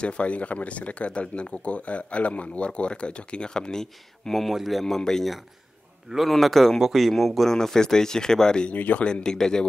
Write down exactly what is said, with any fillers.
C F A yi nga xamante ne rek dal dinañ ko ko alamaan war koo rek jox ki nga xam ni moom moo di leen Mame Mbaye Niang loolu nag mbokk yi moo gënoon a fees tey ci xibaar yi ñu jox leen dig daje